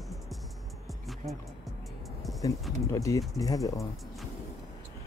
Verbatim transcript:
Okay. Then do you, do you have it or?